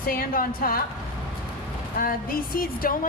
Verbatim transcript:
sand on top. Uh, these seeds don't like